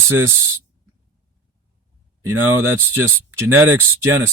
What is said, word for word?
You know, that's just genetics, genocide.